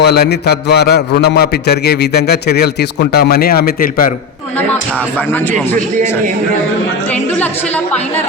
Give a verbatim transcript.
వాళ్ళని తద్వారా రుణమాఫీ జరిగే విధంగా చర్యలు తీసుకుంటామని ఆమె తెలిపారు. రెండు లక్షల పైన